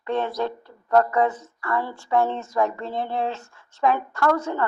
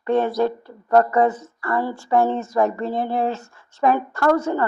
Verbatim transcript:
pays it. Workers earn pennies while billionaires spend thousands on